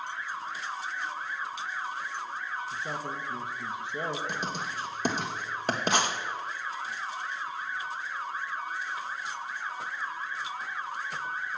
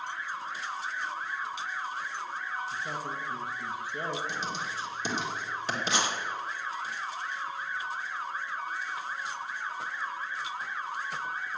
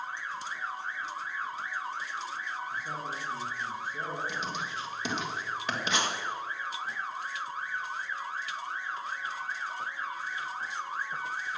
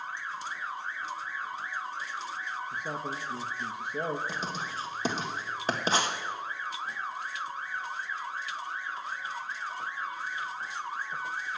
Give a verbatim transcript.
Go.